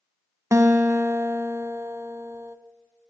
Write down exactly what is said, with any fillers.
(no speech)